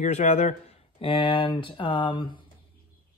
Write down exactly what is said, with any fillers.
fingers rather, and um,